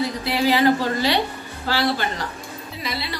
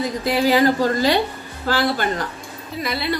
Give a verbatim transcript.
இதுக்கு தேவையான பொருள் வாங்க பண்ணலாம். நல்லெண்ணெய்